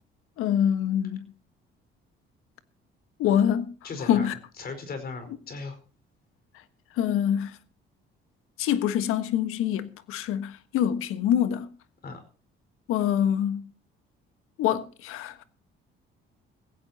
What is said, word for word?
嗯，我，就在那儿，词儿就在那儿，加油！嗯，既不是香薰机，也不是又有屏幕的。啊，我我